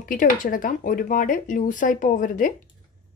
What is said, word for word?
നോക്കിയിട്ട് ഒഴിച്ചെടുക്കാം. ഒരുപാട് ലൂസായി പോവരുത്.